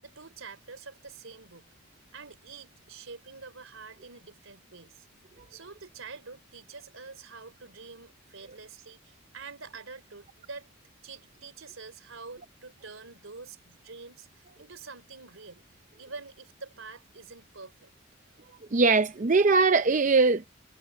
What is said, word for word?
the two chapters of the same book, and each shaping our heart in a different ways. So, the childhood teaches us how to dream fearlessly, and the adulthood that te- teaches us how to turn those dreams into something real, even if the path isn't perfect. Yes, there are. Uh,